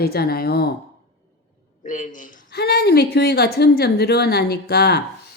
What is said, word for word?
되잖아요. 네네. 하나님의 교회가 점점 늘어나니까